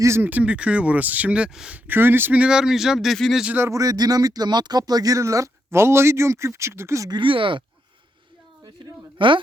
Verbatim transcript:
İzmit'in bir köyü burası. Şimdi köyün ismini vermeyeceğim. Defineciler buraya dinamitle, matkapla gelirler. Vallahi diyorum küp çıktı, kız gülüyor ha. He?